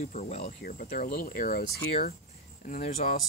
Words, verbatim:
super well here, but there are little arrows here, and then there's also